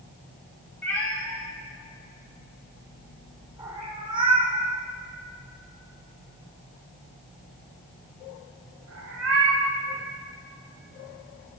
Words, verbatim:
(no speech)